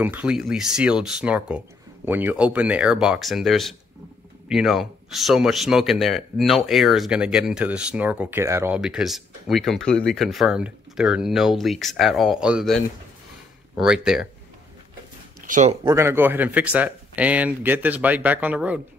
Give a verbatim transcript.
completely sealed snorkel. When you open the airbox and there's, you know, so much smoke in there, no air is going to get into the snorkel kit at all, because we completely confirmed there are no leaks at all other than right there. So we're going to go ahead and fix that and get this bike back on the road.